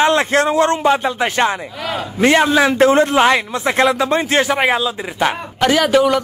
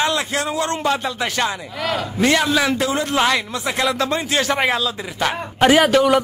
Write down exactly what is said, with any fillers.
الله كان ورم بادل تشانه ميادنا دولة لهين مسا كلا دمين تيشرع الله درتا أريا دولة